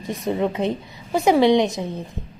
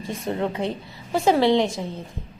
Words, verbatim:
जो सुर्रुखई उसे मिलने चाहिए थे।